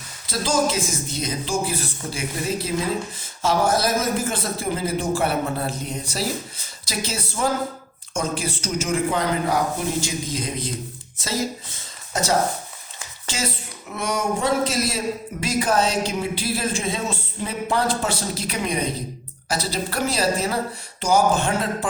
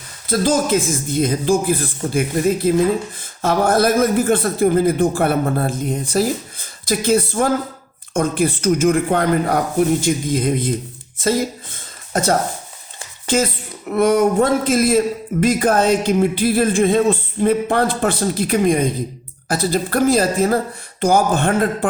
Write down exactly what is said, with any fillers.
तो दो केसेस दिए हैं, दो केसेस को देख ले। देखिए मैंने, आप अलग अलग भी कर सकते हो, मैंने दो कॉलम बना लिए हैं, सही है। अच्छा, केस वन और केस टू जो रिक्वायरमेंट आपको नीचे दिए हैं ये, सही है। अच्छा, केस वन के लिए बी का है कि मटेरियल जो है उसमें पाँच परसेंट की कमी आएगी। अच्छा, जब कमी आती है ना तो आप हंड्रेड